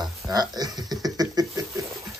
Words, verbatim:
Đó.